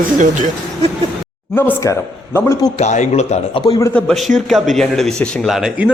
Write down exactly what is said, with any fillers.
നമസ്കാരം, നമ്മളിപ്പോൾ കായംകുളത്താണ്. അപ്പോൾ ഇവിടുത്തെ ബഷീർ കാ ബിരിയാണിയുടെ വിശേഷങ്ങളാണ് ഇന്ന്